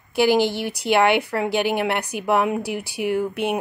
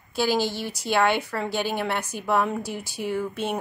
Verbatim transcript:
getting a U T I from getting a messy bum due to being